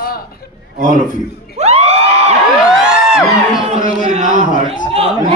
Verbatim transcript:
All of you. You live forever in our hearts.